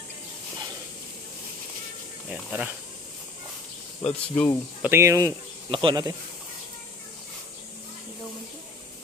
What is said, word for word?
Ayan, tara. Let's go. Patingin yung nakuha natin.